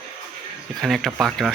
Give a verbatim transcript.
এখানে একটা পাকড়া